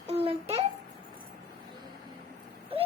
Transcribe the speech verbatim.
എന്നിട്ട്